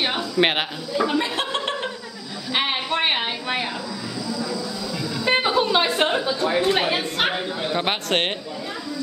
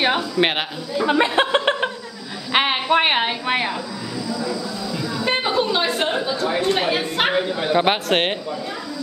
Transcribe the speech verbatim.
Dạ? Mệt ạ. À quay à, anh quay à? Thế mà không nói sớm được, chụp lại nhân sắc. Các bác xế.